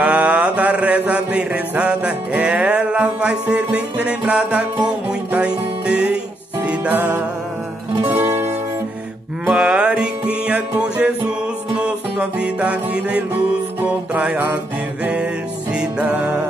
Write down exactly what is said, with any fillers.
Cada reza bem rezada, ela vai ser bem lembrada com muita intensidade. Mariquinha com Jesus, nos tua vida, vida e luz, contrai a diversidade.